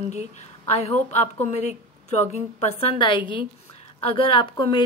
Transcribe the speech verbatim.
I hope आपको मेरी vlogging पसंद आएगी। अगर आपको मेरी